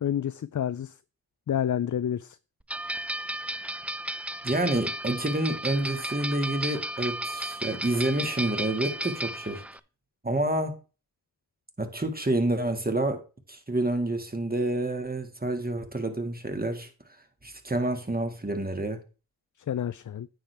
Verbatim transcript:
öncesi tarzı değerlendirebilirsin? Yani ekibin öncesiyle ilgili evet ya izlemişimdir elbette çok şey. Ama ya Türk şeyinde mesela iki bin öncesinde sadece hatırladığım şeyler işte Kemal Sunal filmleri, Şener Şen.